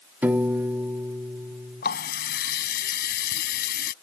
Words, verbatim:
(no speech)